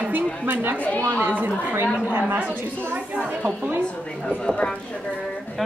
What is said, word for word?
I think my next one is in Framingham, Massachusetts, hopefully. Brown sugar.